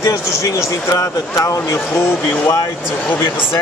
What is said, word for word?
Desde os vinhos de entrada, Tawny, o Ruby, o White, o Ruby Reserve.